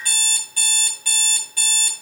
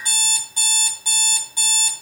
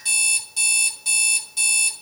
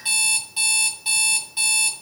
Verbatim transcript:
(no speech)